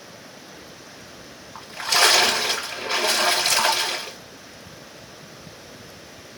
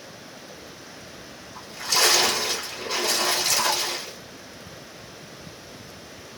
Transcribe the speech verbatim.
(no speech)